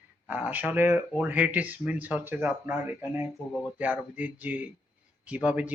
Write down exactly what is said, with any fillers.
আসলে old heritage means হচ্ছে যে আপনার এখানে পূর্ববর্তী আরবদের যে কিভাবে